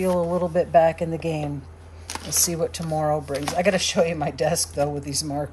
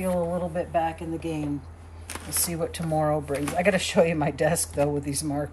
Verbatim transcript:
feel a little bit back in the game. We'll see what tomorrow brings. I got to show you my desk, though, with these markers.